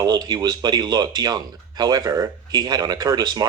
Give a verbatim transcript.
old he was, but he looked young. However, he had on a Curtis Martin